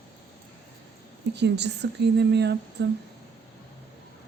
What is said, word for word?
İkinci sık iğnemi yaptım.